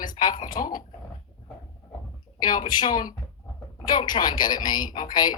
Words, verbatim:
his path at all. You know, but Sean, don't try and get at me, okay?